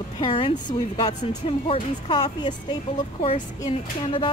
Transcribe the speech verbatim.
Parents, we've got some Tim Hortons coffee, a staple, of course, in Canada.